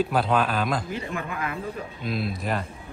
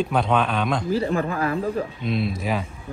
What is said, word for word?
mặt hoa ám à? Nghĩ lại mặt hoa ám nữa cơ. Ừ, thế à?